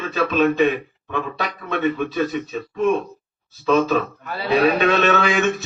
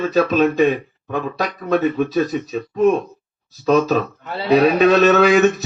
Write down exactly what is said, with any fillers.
చెప్పాలంటే ప్రభు టక్ మంది గుర్చేసి చెప్పు స్తోత్రం. రెండు వేల ఇరవై ఐదుకి